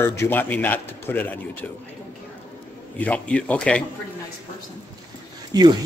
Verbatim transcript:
Or do you want me not to put it on YouTube? I don't care. You don't? You, okay. I'm a pretty nice person. You.